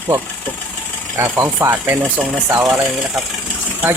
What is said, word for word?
พวกของฝากไดโนเสาร์อะไรอย่างนี้นะครับ